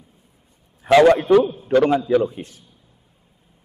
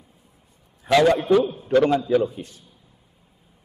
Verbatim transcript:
Hawa itu dorongan biologis.